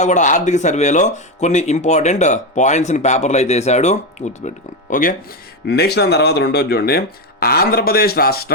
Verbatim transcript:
కూడా ఆర్థిక సర్వేలో కొన్ని ఇంపార్టెంట్ పాయింట్స్ని పేపర్లో అయితే వేసాడు, గుర్తుపెట్టుకోండి. ఓకే, నెక్స్ట్ దాని తర్వాత రెండోది చూడండి, ఆంధ్రప్రదేశ్ రాష్ట్ర